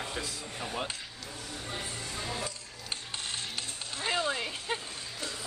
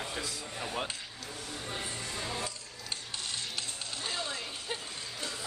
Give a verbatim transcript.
Practice a what?